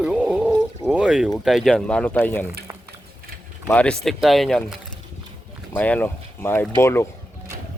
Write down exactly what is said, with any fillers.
Uy, huwag tayo dyan. Mano tayo yan. Ma-restrict tayo yan. May ano, may bolo.